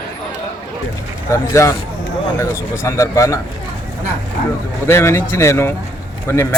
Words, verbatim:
రంజాన్ పండుగ శుభ సందర్భాన ఈరోజు ఉదయం నుంచి నేను కొన్ని